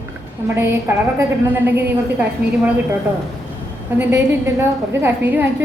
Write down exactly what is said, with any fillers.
നമ്മുടെ ഈ കളറൊക്കെ കിട്ടണമെന്നുണ്ടെങ്കിൽ നീ കുറച്ച് കാശ്മീരി മുളക് കിട്ടോ കേട്ടോ. അപ്പം നിൻ്റെ കയ്യിൽ ഇല്ലല്ലോ, കുറച്ച് കാശ്മീരി വാങ്ങിച്ചു